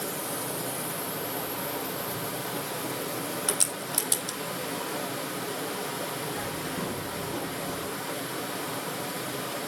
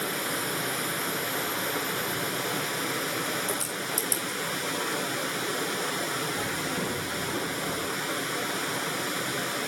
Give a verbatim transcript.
(no speech)